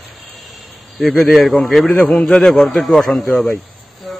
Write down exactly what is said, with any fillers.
একে দিয়ে এরকম এবিডিতে ফোন দিয়ে ঘর তো একটু অশান্তি হয় ভাই।